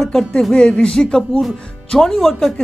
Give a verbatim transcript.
करते हुए Rishi Kapoor Johnny walker के